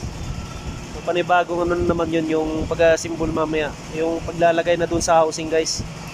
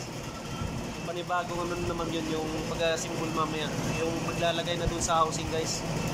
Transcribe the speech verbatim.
Panibagong ano naman yun, yung pagka-symbol mamaya, yung paglalagay na dun sa housing guys.